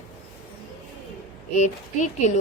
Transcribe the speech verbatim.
अस्सी किलो